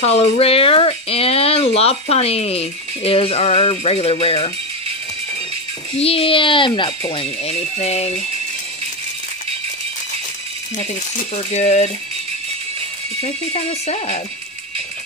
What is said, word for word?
Holo Rare, and Lopunny is our regular rare. Yeah, I'm not pulling anything. Nothing super good. Which makes me kind of sad.